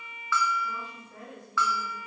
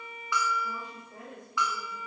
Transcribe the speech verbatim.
All she said is, "Forgive me."